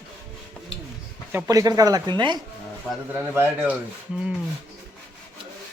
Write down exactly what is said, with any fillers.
चप्पल इकडे काढायला लागतील नाही, पादत्राने बाहेर ठेवावी.